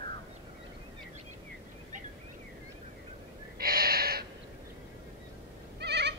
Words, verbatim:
(no speech)